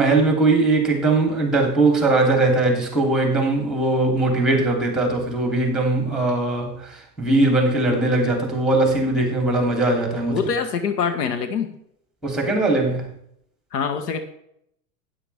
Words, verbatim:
महल में कोई एक एकदम डरपोक सा राजा रहता है जिसको वो एकदम वो मोटिवेट कर देता, तो फिर वो भी एकदम अ, वीर बन के लड़ने लग जाता, तो वो वाला सीन भी देखने में बड़ा मजा आ जाता है वो तो मुझे। यार सेकंड पार्ट में है ना, लेकिन वो सेकंड वाले में है। हाँ वो सेकंड